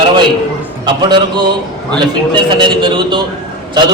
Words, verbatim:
అరవై అప్పటి వరకు వాళ్ళ ఫిట్నెస్ అనేది పెరుగుతూ